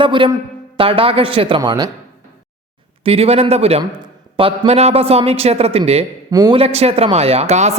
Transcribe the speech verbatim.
തിരുവനന്തപുരം തടാക ക്ഷേത്രമാണ്. തിരുവനന്തപുരം പത്മനാഭസ്വാമി ക്ഷേത്രത്തിന്റെ മൂലക്ഷേത്രമായ കാസ